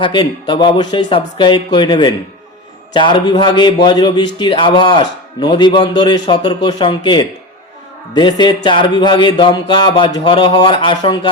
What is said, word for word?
থাকেন তবে অবশ্যই সাবস্ক্রাইব করে নেবেন। চার বিভাগে বজ্রবৃষ্টির আভাস, নদী বন্দরে সতর্ক সংকেত। দেশের চার বিভাগে দমকা বা ঝড়ো হওয়ার আশঙ্কা